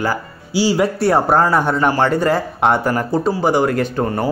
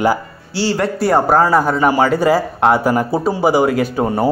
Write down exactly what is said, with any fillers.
ಈ ವ್ಯಕ್ತಿಯ ಪ್ರಾಣಹರಣ ಮಾಡಿದರೆ ಆತನ ಕುಟುಂಬದವರಿಗೆಷ್ಟು ನೋವು